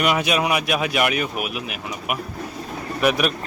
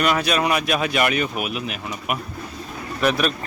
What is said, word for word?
ਮੈਂ ਕਿਹਾ ਚੱਲ ਹੁਣ ਅੱਜ ਆਹ ਜਾਲੀ ਉਹ ਖੋਲ ਲੈਂਦੇ ਹੁਣ ਆਪਾਂ। ਫਿਰ ਇੱਧਰ